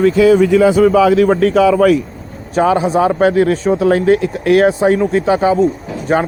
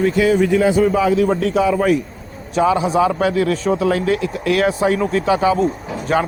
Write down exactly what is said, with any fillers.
ਵਿਖੇ ਵਿਜੀਲੈਂਸ ਵਿਭਾਗ ਦੀ ਵੱਡੀ ਕਾਰਵਾਈ। ਚਾਰ ਹਜ਼ਾਰ ਰੁਪਏ ਦੀ ਰਿਸ਼ਵਤ ਲੈਂਦੇ ਇੱਕ ਏ ਐਸ ਆਈ ਨੂੰ ਕੀਤਾ ਕਾਬੂ।